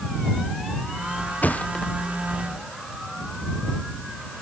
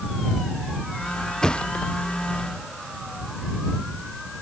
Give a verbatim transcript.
(no speech)